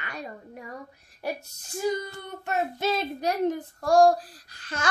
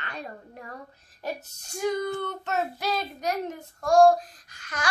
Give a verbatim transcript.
I don't know. It's super big than this whole house.